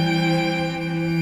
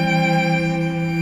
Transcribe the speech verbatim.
(no speech)